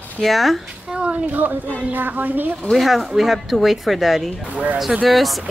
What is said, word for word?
Yeah? I want to go with them now. I need we have we have to wait for Daddy. So there's